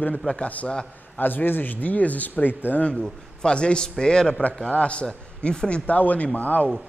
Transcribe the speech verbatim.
grande para caçar, às vezes dias espreitando, fazer a espera para a caça, enfrentar o animal,